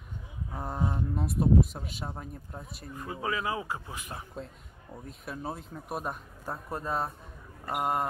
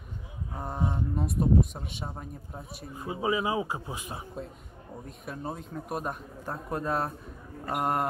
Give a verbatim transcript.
non stop usavršavanje, praćenje. Fudbal je nauka postao. Tako je, ovih novih metoda, tako da